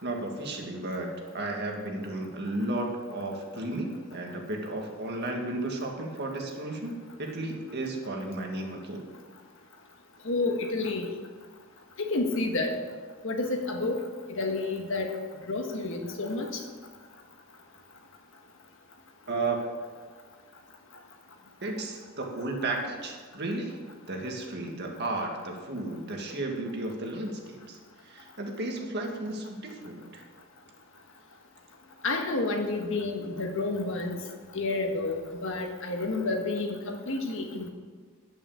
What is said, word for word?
Not officially, but I have been doing a lot of dreaming and a bit of online window shopping for destination. Italy is calling my name again. Oh, Italy. I can see that. What is it about Italy that draws you in so much? Uh, it's the whole package, really. The history, the art, the food, the sheer beauty of the landscapes. And the pace of life feels so different. I have only been the Rome once a year ago, but I remember being completely